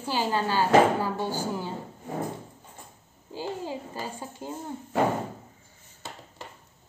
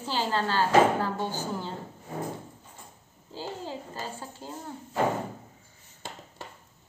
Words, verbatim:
Tem ainda na, na bolsinha. Eita, essa aqui não.